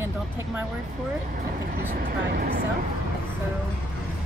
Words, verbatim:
And don't take my word for it. I think you should try it yourself. So